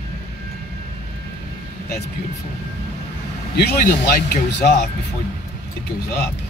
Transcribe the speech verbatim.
That's beautiful. Usually the light goes off before it goes up.